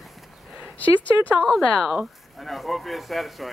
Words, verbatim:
She's too tall now. I know, it won't be as satisfying.